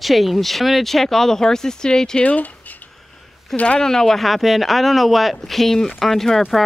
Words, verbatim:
change. I'm gonna check all the horses today too, because I don't know what happened. I don't know what came onto our property.